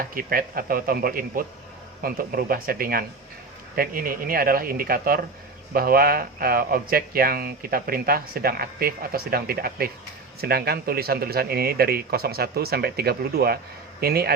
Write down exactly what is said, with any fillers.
keypad atau tombol input untuk merubah settingan. Dan ini ini adalah indikator bahwa uh, objek yang kita perintah sedang aktif atau sedang tidak aktif. Sedangkan tulisan-tulisan ini dari nol satu sampai tiga puluh dua ini